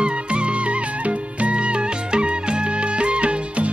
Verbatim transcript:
(no speech)